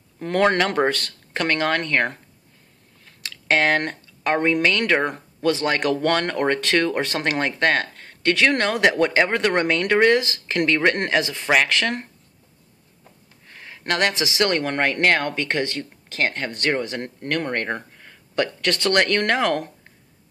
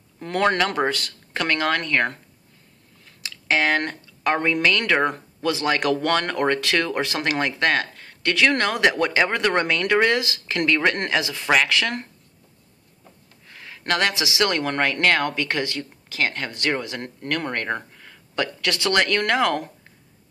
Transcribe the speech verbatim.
more numbers coming on here, and our remainder was like a one or a two or something like that. Did you know that whatever the remainder is can be written as a fraction? Now that's a silly one right now because you can't have zero as a numerator, but just to let you know,